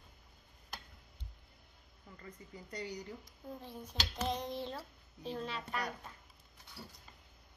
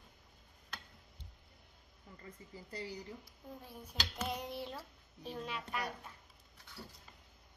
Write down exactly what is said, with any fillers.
Un recipiente de vidrio. Un recipiente de vidrio y, y una tanta.